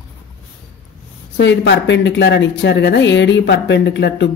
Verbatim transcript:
so ఇది perpendicular అని ఇచ్చారు కదా, ఏడీ పర్పెండిక్యులర్ టు